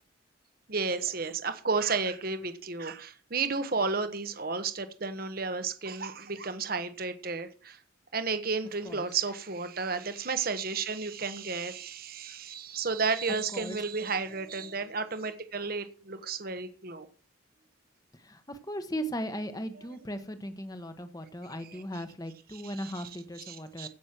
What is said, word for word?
Yes, yes, of course, I agree with you. We do follow these all steps, then only our skin becomes hydrated. And again, Of drink lots course. of water. That's my suggestion you can get, so that your Of skin will course. be hydrated. Then automatically it looks very glow. Of course, yes, I, I, I do prefer drinking a lot of water. I do have like two and a half liters of water